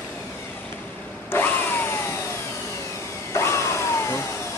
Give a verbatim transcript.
(no speech)